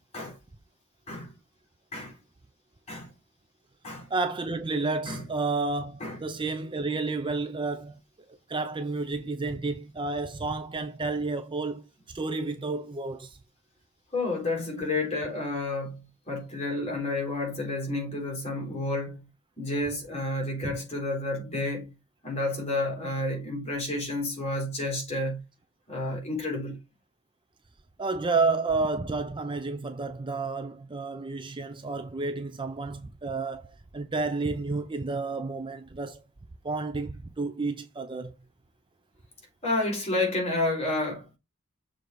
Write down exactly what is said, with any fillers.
Absolutely, let's uh, the same really well uh, crafted music, isn't it? Uh, a song can tell a whole story without words. Oh, that's great, uh, Partial, and I was listening to the some old jazz uh, regards to the other day, and also the uh, impressions was just uh, uh, incredible. Uh, ju- uh, judge amazing for that. The uh, musicians are creating someone uh, entirely new in the moment, responding to each other. Uh, it's like an uh, uh,